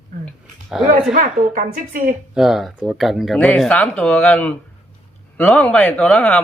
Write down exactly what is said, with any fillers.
หรือว่าสิมาตัวกันสิบสี่เออตัวกันกับในสามตัวกันร้องไปตัวละห้า